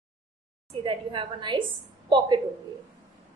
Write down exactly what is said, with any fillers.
See that you have a nice pocket only.